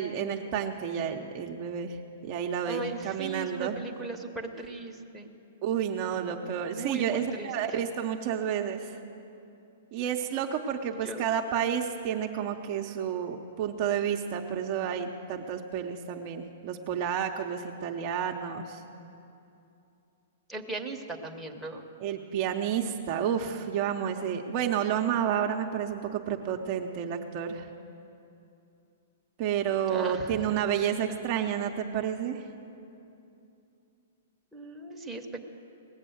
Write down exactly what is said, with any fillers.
en el tanque ya el, el bebé y ahí la ve Ay, sí, es una caminando. película súper triste. Uy, no, lo peor. Sí, Muy, yo muy esa la he triste. visto muchas veces. Y es loco porque pues Yo, cada país tiene como que su punto de vista, por eso hay tantas pelis también. Los polacos, los italianos, el pianista también, ¿no? el pianista, uff, yo amo ese. Bueno, lo amaba, ahora me parece un poco prepotente el actor, pero tiene una Ah, belleza extraña, ¿no te parece? mm, sí, es